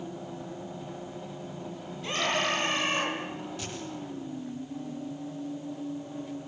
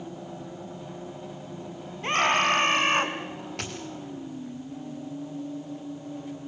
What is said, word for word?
(no speech)